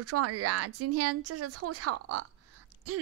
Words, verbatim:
壮日啊，今天这是凑巧了。